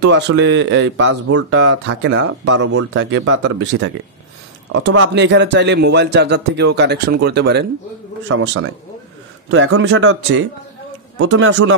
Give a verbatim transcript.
তো আসলে এই পাঁচ ভোল্টটা থাকে না, বারো ভোল্ট থাকে বা তার বেশি থাকে। অথবা আপনি এখানে চাইলে মোবাইল চার্জার থেকেও কানেকশন করতে পারেন, সমস্যা নাই। তো এখন বিষয়টা হচ্ছে, প্রথমে আসুন